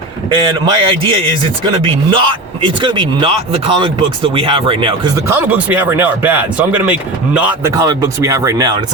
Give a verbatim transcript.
And my idea is it's gonna be not, it's gonna be not the comic books that we have right now, because the comic books we have right now are bad. So I'm gonna make not the comic books we have right now. And it's